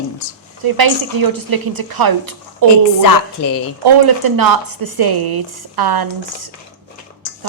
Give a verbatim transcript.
So basically you're just looking to coat all, exactly. all of the nuts, the seeds, and